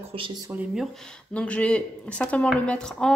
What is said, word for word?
accroché sur les murs. Donc je vais certainement le mettre en